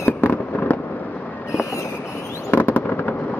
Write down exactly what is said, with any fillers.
(no speech)